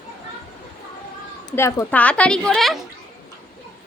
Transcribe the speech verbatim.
দেখো তাড়াতাড়ি করে